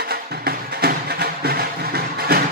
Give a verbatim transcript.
(no speech)